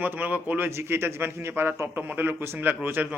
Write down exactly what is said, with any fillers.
মই তোমালোকক ক'লোৱে জিকে এতিয়া যিমানখিনি পাৰা টপ টপ মডেলৰ কুৱেশ্যনবিলাক ৰৈ যায়